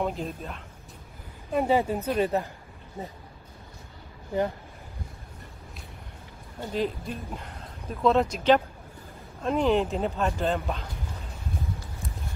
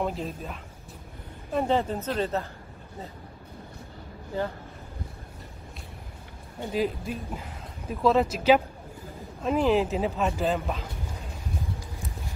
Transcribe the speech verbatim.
我记得，俺在等子来的，呢，呀，俺的的的过了几夹，俺呢，今天怕这样吧。